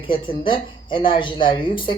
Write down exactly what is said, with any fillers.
hareketinde enerjiler yüksek